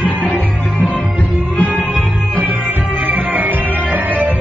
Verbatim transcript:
(no speech)